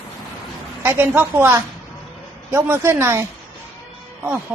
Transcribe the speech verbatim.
ใครเป็นพ่อครัวยกมือขึ้นหน่อยโอ้โห